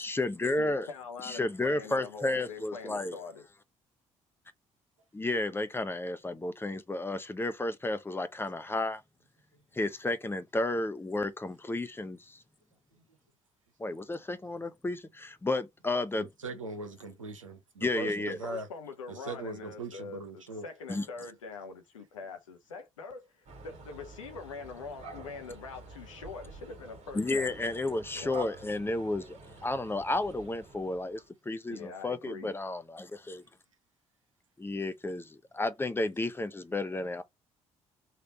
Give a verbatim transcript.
Shadur Shadur first pass was like, yeah, they kind of asked like both teams, but uh, Shadur first pass was like kind of high. His second and third were completions. Wait, was that second one a completion? But uh, the The second one was a completion. The yeah, yeah, first yeah. The first one was a The second run, was and the, completion, but it the, was the short. second and third down with the two passes. Second, third, the, the receiver ran the wrong, ran the route too short. It should have been a first Yeah, down. and it was short, and it was I don't know. I would have went for it. Like it's the preseason, Yeah, I fuck it. agree. But I don't know. I guess they yeah, because I think their defense is better than their